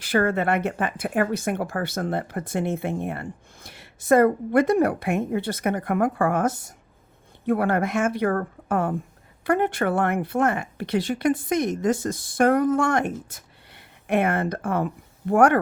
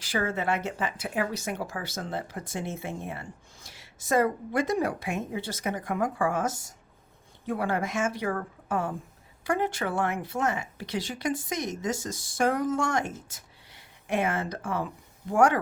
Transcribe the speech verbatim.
sure that I get back to every single person that puts anything in. So with the milk paint, you're just going to come across. You want to have your um, furniture lying flat, because you can see this is so light and um, water